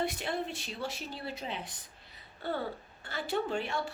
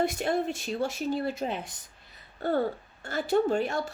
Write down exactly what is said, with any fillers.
post it over to you. What's your new address? Oh, uh, don't worry, I'll